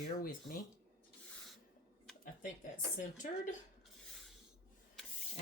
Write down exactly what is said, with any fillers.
Bear with me. I think that's centered.